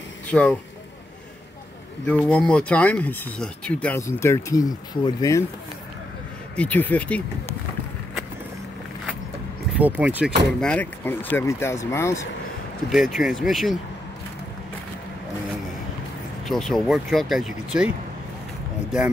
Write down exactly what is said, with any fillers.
So, do it one more time. This is a two thousand thirteen Ford van, E two fifty, four point six automatic, one hundred seventy thousand miles. It's a bad transmission. Uh, it's also a work truck, as you can see. Uh, damage